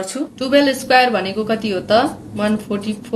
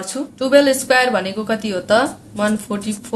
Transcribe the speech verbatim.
twelve square भनेको कति हो त one forty-four